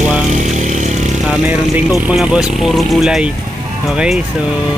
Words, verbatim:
Uh, meron ding mga boss, puro gulay. Okay, so